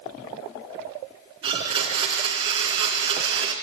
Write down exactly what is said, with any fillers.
(no speech)